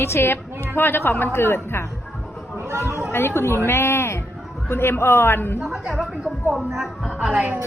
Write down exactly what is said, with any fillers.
เชฟพ่อเจ้าของวันเกิดค่ะอันนี้คุณหญิงแม่คุณเอ็มออนเขาเข้าใจว่าเป็นกลมๆนะอะไร